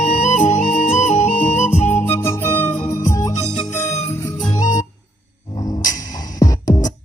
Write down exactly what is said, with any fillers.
(no speech)